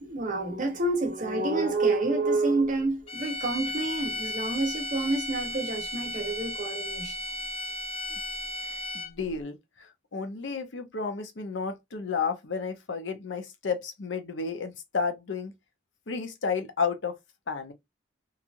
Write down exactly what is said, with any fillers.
Wow, that sounds exciting and scary at the same time. But count me in, as long as you promise not to judge my terrible coordination. Deal. Only if you promise me not to laugh when I forget my steps midway and start doing freestyle out of panic.